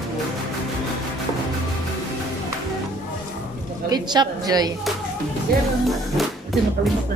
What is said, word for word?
Ketchup, Joy.